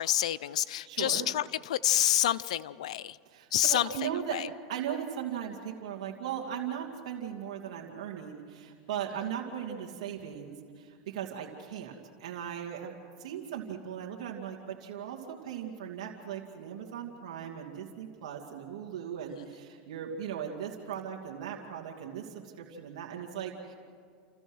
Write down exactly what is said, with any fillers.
savings. Sure. Just try to put something away. But you Something know that away. I know that sometimes people are like, "Well, I'm not spending more than I'm earning, but I'm not going into savings because I can't." And I have seen some people and I look at them like, "But you're also paying for Netflix and Amazon Prime and Disney Plus and Hulu and Mhm. you're, you know, and this product and that product and this subscription and that." And it's like